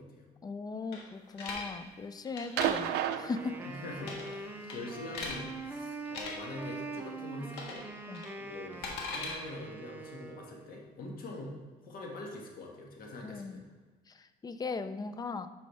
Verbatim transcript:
오, 그렇구나. 열심히 해봐. 열심히 하면 만약에 맥주 같은 거 했을 때 사람이랑 친구가 봤을 때 엄청 호감에 빠질 수 있을 것 같아요. 제가 생각했을 때. 이게 뭔가